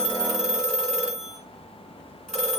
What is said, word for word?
(no speech)